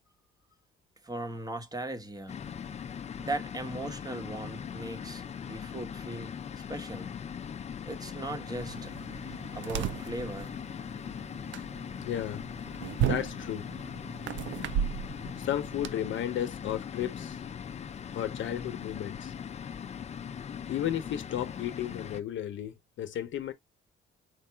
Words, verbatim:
From nostalgia, that emotional warmth makes the food feel special. It's not just about flavor. Yeah, that's true. Some food remind us of trips or childhood moments. Even if we stop eating them regularly, the sentiment